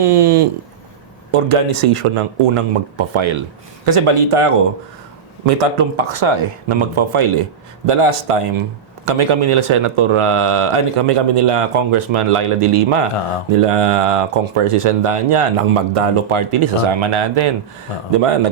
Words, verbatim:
organization ng unang magpa-file. Kasi balita ako, may tatlong paksa eh, na magpa-file eh. The last time, kami-kami nila Senator, uh, ay, kami-kami nila Congressman Laila De Lima, uh-huh. nila Kong Percy Sendanya, ng Magdalo Party List, sasama uh-huh. natin. Uh-huh. Diba?